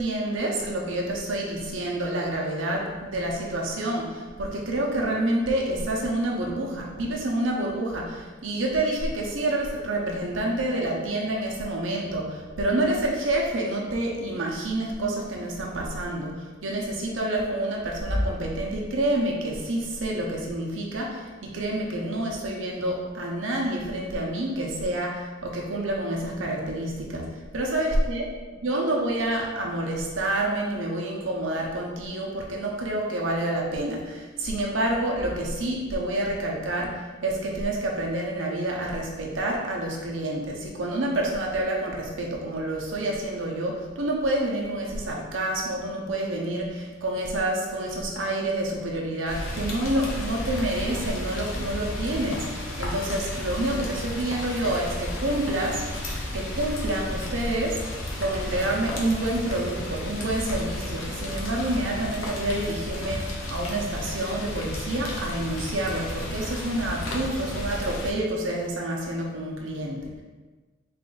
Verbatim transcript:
¿Entiendes lo que yo te estoy diciendo, la gravedad de la situación? Porque creo que realmente estás en una burbuja, vives en una burbuja. Y yo te dije que sí eres representante de la tienda en este momento, pero no eres el jefe, no te imagines cosas que no están pasando. Yo necesito hablar con una persona competente y créeme que sí sé lo que significa y créeme que no estoy viendo a nadie frente a mí que sea o que cumpla con esas características. Pero ¿sabes qué? Yo no voy a, a molestarme ni me voy a incomodar contigo porque no creo que valga la pena. Sin embargo, lo que sí te voy a recalcar es que tienes que aprender en la vida a respetar a los clientes. Y cuando una persona te habla con respeto, como lo estoy haciendo yo, tú no puedes venir con ese sarcasmo, tú no puedes venir con, esas, con esos aires de superioridad que no, no, no te merecen, no lo, no lo tienes. Entonces, lo único que te estoy pidiendo yo es que cumplas, que cumplan ustedes con entregarme un buen producto, un buen servicio. Sin embargo, inmediatamente voy a dirigirme a una estación de policía a denunciarlo, porque eso es una, es un atropello que ustedes están haciendo con un cliente.